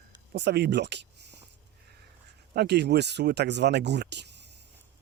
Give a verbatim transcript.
Postawili bloki. Tam kiedyś były, były tak zwane górki.